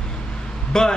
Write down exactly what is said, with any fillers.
But